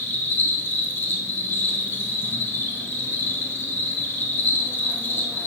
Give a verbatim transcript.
(no speech)